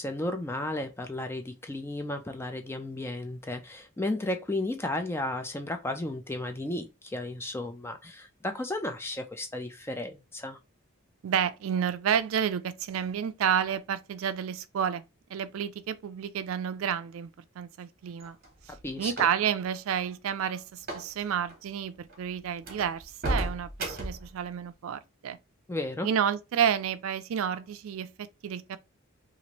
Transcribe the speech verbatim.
È normale parlare di clima, parlare di ambiente, mentre qui in Italia sembra quasi un tema di nicchia, insomma. Da cosa nasce questa differenza? Beh, in Norvegia l'educazione ambientale parte già dalle scuole e le politiche pubbliche danno grande importanza al clima. In Capisco. Italia invece il tema resta spesso ai margini per priorità diverse e una pressione sociale meno forte. Vero? Inoltre nei paesi nordici gli effetti del